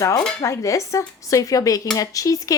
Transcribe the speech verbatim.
dough like this. So if you're baking a cheesecake